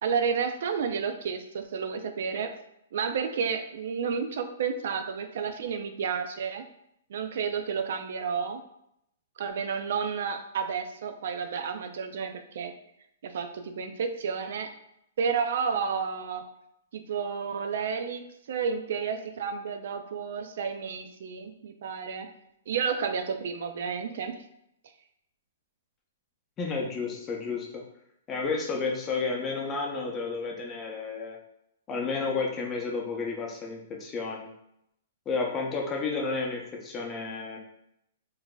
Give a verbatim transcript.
Allora, in realtà non gliel'ho chiesto, se lo vuoi sapere, ma perché non ci ho pensato, perché alla fine mi piace, non credo che lo cambierò, almeno non adesso, poi vabbè, a maggior ragione perché mi ha fatto tipo infezione, però tipo l'Elix in teoria si cambia dopo sei mesi, mi pare. Io l'ho cambiato prima, ovviamente. È giusto, è giusto. Eh, questo penso che almeno un anno te lo dovrai tenere, eh, o almeno qualche mese dopo che ti passa l'infezione. Poi, a quanto ho capito, non è un'infezione